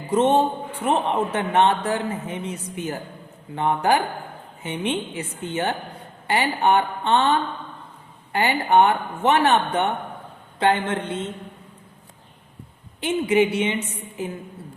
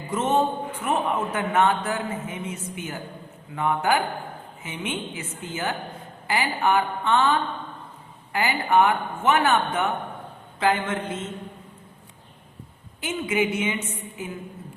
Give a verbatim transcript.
grow throughout the northern hemisphere, northern hemisphere, and are on and are one of the primarily ingredients in